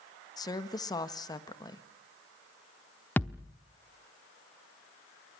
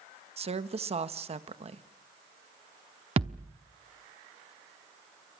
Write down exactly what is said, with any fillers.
Serve the sauce separately.